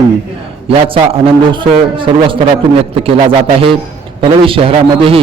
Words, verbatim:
याचा आनंदोत्सव सर्व स्तरातून व्यक्त केला जात आहे. परळी शहरामध्येही